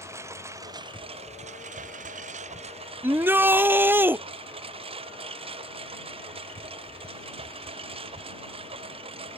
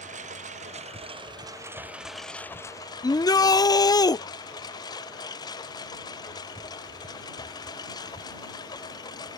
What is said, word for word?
No!